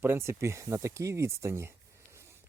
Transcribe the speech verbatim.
принципі, на такій відстані